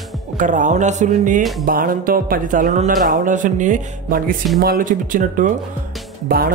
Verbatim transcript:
ఒక రావణాసురుడిని బాణంతో పది తలనున్న రావణాసురుడిని మనకి సినిమాల్లో చూపించినట్టు బాణ